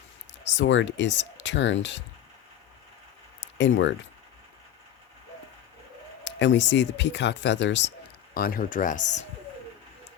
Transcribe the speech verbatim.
sword is turned inward. And we see the peacock feathers on her dress.